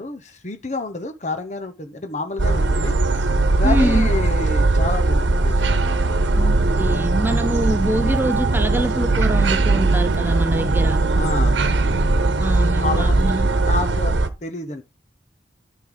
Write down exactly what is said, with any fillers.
స్వీట్‌గా ఉండదు. కారంగానే ఉంటుంది. అంటే మామూలుగానే ఉంటుంది. కానీ హ్మ్. చాలా బావుంటుంది. ఓకే. మనము భోగి రోజు కలగలుపుల కూర వండుతూ ఉంటారు కదా మన దగ్గర. ఆ! ఆ! మేము వ అవునా? మ నాకు తెలీదండి.